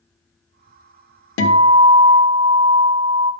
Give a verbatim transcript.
(no speech)